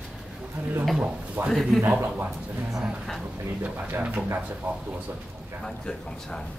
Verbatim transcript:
ถ้าในเรื่องของวันที่มอบรางวัลใช่ไหมครับอันนี้เดี๋ยวอาจจะโฟกัสเฉพาะตัวส่วนของการบ้านเกิดของฉัน